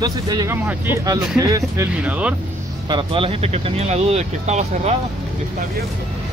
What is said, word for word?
Entonces ya llegamos aquí a lo que es el mirador. Para toda la gente que tenía la duda de que estaba cerrado, está abierto.